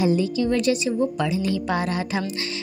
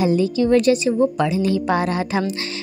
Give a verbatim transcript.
हल्ले की वजह से वो पढ़ नहीं पा रहा था।